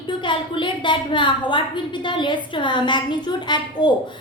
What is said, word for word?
To calculate that uh, what will be the rest uh, magnitude at O.